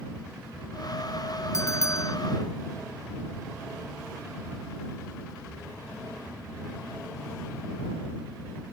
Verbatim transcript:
(no speech)